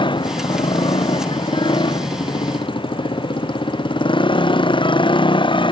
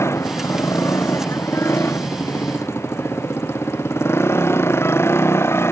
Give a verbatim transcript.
(no speech)